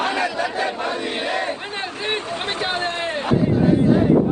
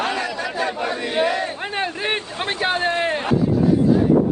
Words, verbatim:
மணல் ரீச் அமைக்காதே.